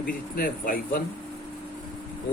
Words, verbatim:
Birisine Y one